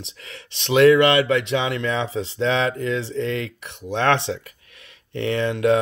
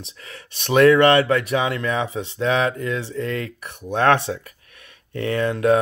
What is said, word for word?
Sleigh Ride by Johnny Mathis. That is a classic. And uh,